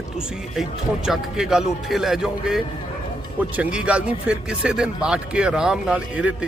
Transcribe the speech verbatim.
ਤੁਸੀਂ ਇੱਥੋਂ ਚੱਕ ਕੇ ਗੱਲ ਉੱਥੇ ਲੈ ਜਾਓਗੇ, ਉਹ ਚੰਗੀ ਗੱਲ ਨਹੀਂ। ਫਿਰ ਕਿਸੇ ਦਿਨ ਬਾਟ ਕੇ ਆਰਾਮ ਨਾਲ ਇਹਦੇ ਤੇ